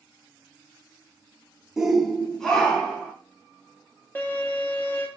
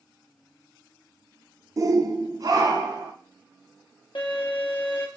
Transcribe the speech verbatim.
Ooh, ah!